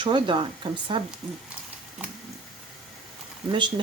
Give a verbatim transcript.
chaud, comme ça, مش